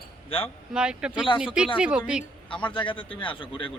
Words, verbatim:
যাও না একটা পিক পিক নিব পিক আমার জায়গাতে তুমি আসো ঘুরে ঘুরে